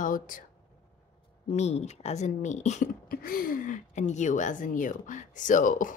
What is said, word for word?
about me as in me and you as in you. So